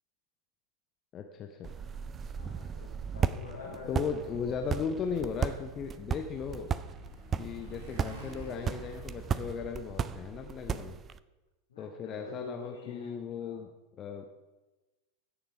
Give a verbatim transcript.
अच्छा अच्छा। तो वो वो ज़्यादा दूर तो नहीं हो रहा है, क्योंकि देख लो कि जैसे घर से लोग आएंगे जाएंगे तो बच्चे वगैरह भी बहुत हैं ना अपने घर में। तो फिर ऐसा ना हो कि वो